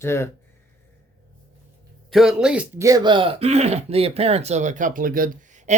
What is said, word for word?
to to at least give a, the appearance of a couple of good.